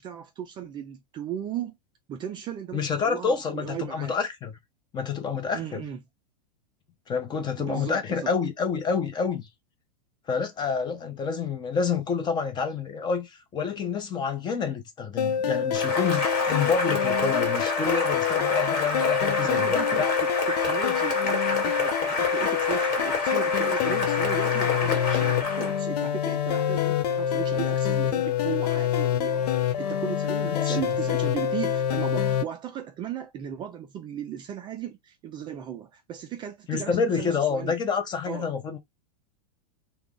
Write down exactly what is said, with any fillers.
تعرف توصل للترو بوتنشال. انت مش هتعرف توصل، ما انت هتبقى متاخر، ما انت هتبقى متاخر فاهم، كنت هتبقى متاخر قوي قوي قوي قوي. فلا لا انت لازم لازم كله طبعا يتعلم الاي اي، ولكن ناس معينه اللي تستخدمه، يعني مش يكون انبابل للكل، مش كله يقدر يستخدم اي حاجه زي دلوقتي. اتمنى ان الوضع المفروض للانسان عادي يفضل زي ما هو، بس الفكره يستمر كده. اه ده كده اقصى حاجه احنا المفروض